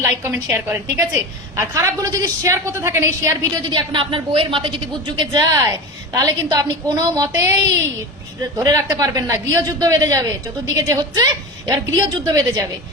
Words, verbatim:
Like comment share করেন, ঠিক আছে? আর খারাপগুলো যদি শেয়ার করতে থাকেন, এই শেয়ার ভিডিও যদি এখন আপনার বইয়ের মাথায় যদি বুঝ ঝুঁকে যায়, তাহলে কিন্তু আপনি কোনো মতেই ধরে রাখতে পারবেন না, গৃহযুদ্ধ বেঁধে যাবে। চতুর্দিকে যে হচ্ছে, এবার গৃহযুদ্ধ বেঁধে যাবে।